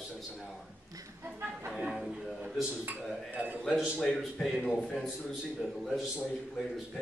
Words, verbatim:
cents an hour. And uh, this is uh, at the legislators' pay, no offense, Lucy, but the legislators' pay